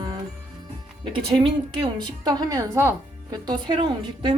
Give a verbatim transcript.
이렇게 재밌게 음식도 하면서 또 새로운 음식도 해